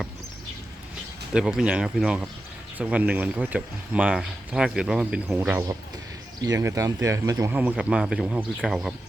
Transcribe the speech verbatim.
แต่พอเป็นอย่างครับพี่น้องครับสักวันหนึ่งมันก็จะมาถ้าเกิดว่ามันเป็นของเราครับเอียงก็ตามแต่มันจงเข้ามันกลับมาเป็นจงเข้าคือเก่าครับ